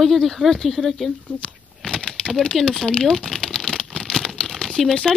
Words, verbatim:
Voy a dejar las tijeras ya en su lugar. A ver qué nos salió. Si me sale